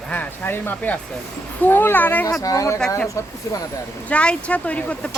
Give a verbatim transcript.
হ্যাঁ শাড়ির মাপে আছে ফুল আড়াই হাত বহর দেখেন সবকিছু বানাতে পারবেন যা ইচ্ছা তৈরি করতে